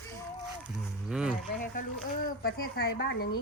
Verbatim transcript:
ไม่ให้เขารู้เออประเทศไทยบ้านอย่างนี้